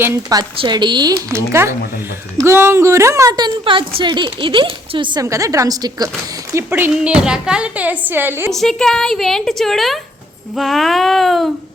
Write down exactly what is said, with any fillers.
Chicken పచ్చడి, ఇంకా గోంగూర mutton పచ్చడి. ఇది చూస్తాం కదా డ్రమ్ స్టిక్. ఇప్పుడు ఇన్ని రకాలు టేస్ట్ చేయాలి. ఇషిక ఇవేంటి చూడు, వావ్.